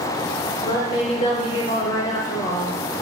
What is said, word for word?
Well, maybe they'll give you more right after all.